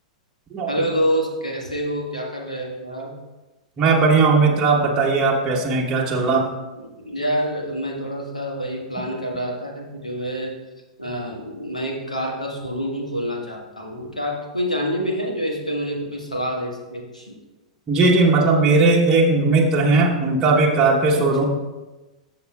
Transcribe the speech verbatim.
Hello दोस्त, कैसे हो? क्या कर रहे हो यार? मैं बढ़िया हूँ मित्र। आप बताइए, आप कैसे हैं? क्या चल रहा? यार, मैं थोड़ा सा वही प्लान कर रहा था कि जो है अ, मैं एक कार का शोरूम खोलना चाहता हूँ। क्या आपकी कोई जानने में है जो इस पे मुझे कोई सलाह दे सके? जी जी, मतलब मेरे एक मित्र हैं, उनका भी कार के शोरूम